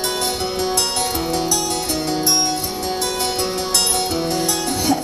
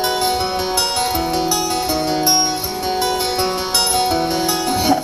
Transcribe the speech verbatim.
(no speech)